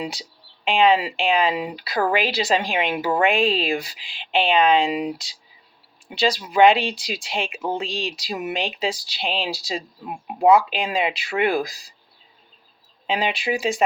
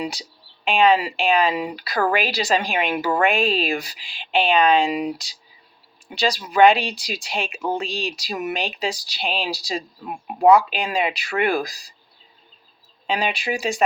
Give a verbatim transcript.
and and courageous. I'm hearing brave and just ready to take lead, to make this change, to walk in their truth. And their truth is that